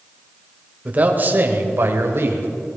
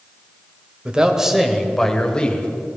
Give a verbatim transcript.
without saying by your leave,